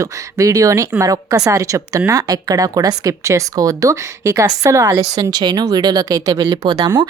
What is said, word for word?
వీడియోని మరొక్కసారి చెప్తున్నా, ఎక్కడా కూడా స్కిప్ చేసుకోవద్దు. ఇక అస్సలు ఆలస్యం చేయను, వీడియోలోకి అయితే వెళ్ళిపోదాము.